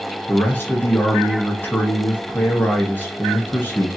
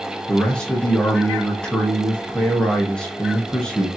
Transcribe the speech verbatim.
the rest of the army returning with Clearidas from the pursuit